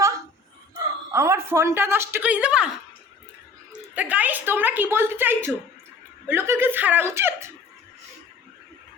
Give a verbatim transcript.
আমার ফোনটা নষ্ট করে দেবা। তা গাইস তোমরা কি বলতে চাইছো? লোকেকে ছাড়া উচিত?